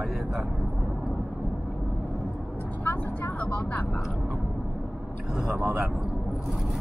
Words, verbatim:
茶叶蛋。它是加荷包蛋吧？它是荷包蛋吗？